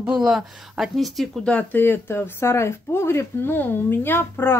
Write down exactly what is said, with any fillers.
было отнести куда-то это в сарай, в погреб, но у меня про